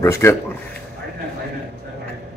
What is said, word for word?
Brisket.